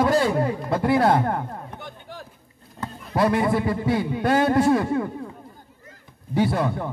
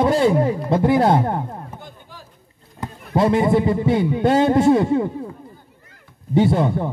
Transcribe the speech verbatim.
Badrina. four minutes and fifteen. ten to shoot. Dison.